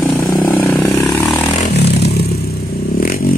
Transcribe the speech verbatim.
(no speech)